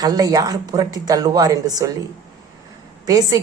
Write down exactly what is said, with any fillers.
கல்லை யார் புரட்டி தள்ளுவார் என்று சொல்லி பேசி